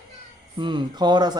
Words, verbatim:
อืมคอเราใส่